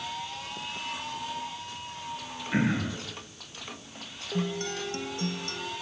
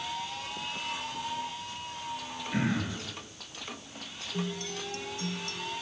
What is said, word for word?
(no speech)